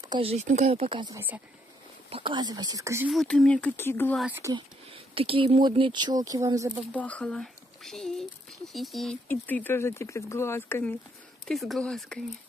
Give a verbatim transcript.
Покажись, ну-ка, показывайся. Показывайся, скажи, вот у меня какие глазки. Такие модные челки вам забабахала. И ты тоже теперь с глазками. Ты с глазками.